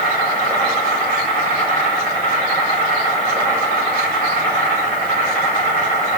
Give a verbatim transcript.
(no speech)